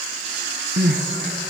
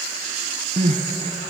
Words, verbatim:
Mm.